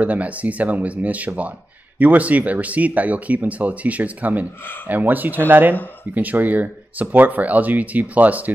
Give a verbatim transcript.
for them at C seven with Miss Siobhan. You'll receive a receipt that you'll keep until the t-shirts come in. And once you turn that in, you can show your support for L G B T plus students.